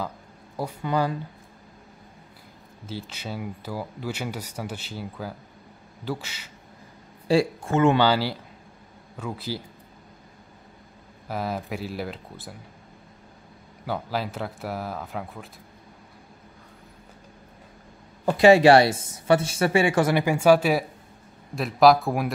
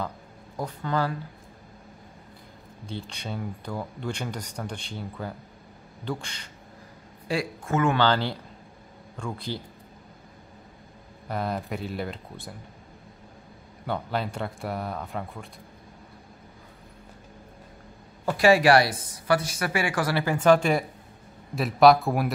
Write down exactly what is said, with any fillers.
Hoffman di cento, duecentosettantacinque, Dux e Kulumani, rookie eh, per il Leverkusen. No, l'Eintracht a Frankfurt. Ok guys, fateci sapere cosa ne pensate del pacco Bundesliga.